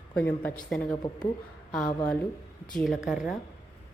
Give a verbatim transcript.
కొంచెం పచ్చిశనగపప్పు, ఆవాలు, జీలకర్ర,